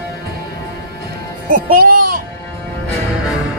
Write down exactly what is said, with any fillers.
ほほー